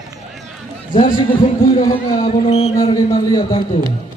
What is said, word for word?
Jersey gugur buirohong abono nargai mangli atantu.